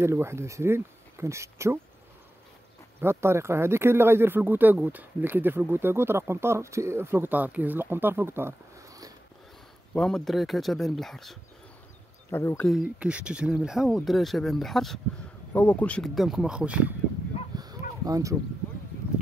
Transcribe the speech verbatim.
ديال واحد وعشرين كنشتو بهذه الطريقه هذه. كاين اللي غيدير في الكوتاكوت، اللي كيدير في الكوتاكوت راه قنطار في القطار، كيهز القنطار في القطار. وهما الدراري تابعين بالحرش، صافي هو كيشتت هنا الملحه والدراري تابعين بالحرش، وهو كلشي قدامكم اخوتي. ها انتم